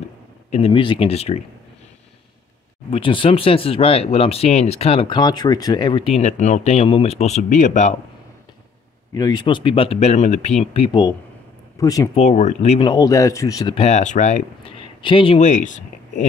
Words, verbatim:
in the music industry. Which in some sense is right. What I'm saying is kind of contrary to everything that the Norteño movement is supposed to be about. You know, you're supposed to be about the betterment of the people, pushing forward, leaving the old attitudes to the past, right? Changing ways.